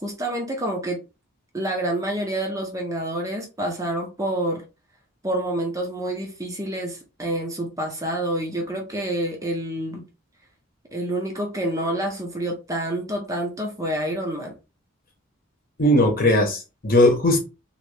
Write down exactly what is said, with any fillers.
Justamente como que la gran mayoría de los Vengadores pasaron por, por momentos muy difíciles en su pasado y yo creo que el, el único que no la sufrió tanto, tanto fue Iron Man. Y no creas, yo justo